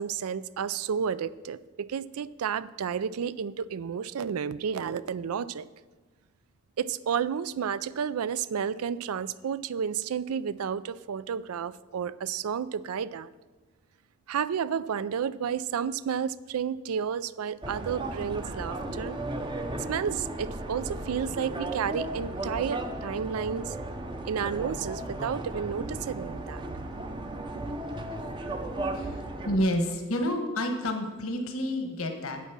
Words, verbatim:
sense are so addictive because they tap directly into emotional memory rather than logic. It's almost magical when a smell can transport you instantly without a photograph or a song to guide that. Have you ever wondered why some smells bring tears while other brings laughter? Smells, it also feels like we carry entire timelines in our noses without even noticing that. Yes, you know, I completely get that.